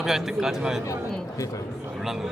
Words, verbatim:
할 때까지만 해도 응. 놀랐는데